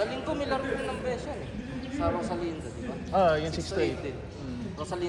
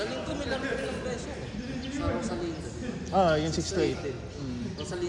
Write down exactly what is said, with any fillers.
Galing ko, may laro ko ng presyo. Sa Rosalina. Oo, yung sixty-eight. Hmm. Rosalina.